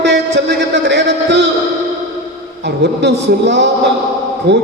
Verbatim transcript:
செல்லுகின்ற நேரத்தில் அவர் ஒன்றும் சொல்லாமல்